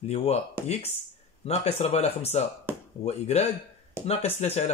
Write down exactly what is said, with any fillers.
اللي هو إكس، ناقص أربعة على خمسة هو إكغ، ناقص ثلاثة على